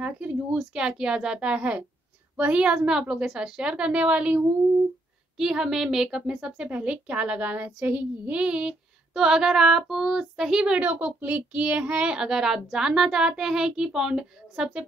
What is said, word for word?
आखिर यूज क्या किया जाता है, वही आज मैं आप लोगों के साथ शेयर करने वाली हूँ कि हमें मेकअप में सबसे पहले क्या लगाना चाहिए। तो अगर आप सही वीडियो को क्लिक किए हैं, अगर आप जानना चाहते हैं कि फाउंड सबसे